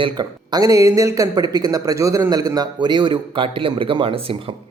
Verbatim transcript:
എഴുന്നേൽക്കണം. അങ്ങനെ എഴുന്നേൽക്കാൻ പഠിപ്പിക്കുന്ന, പ്രചോദനം നൽകുന്ന ഒരേ ഒരു കാട്ടിലെ മൃഗമാണ് സിംഹം.